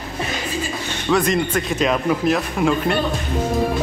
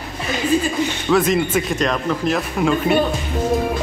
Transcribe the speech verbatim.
Wir sind sicher die Art noch nicht. Noch nicht.